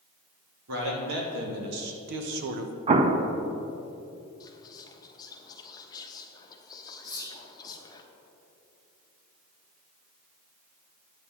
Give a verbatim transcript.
Right, I met them in a stiff sort of...